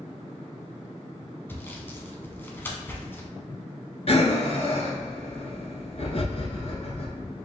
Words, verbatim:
(no speech)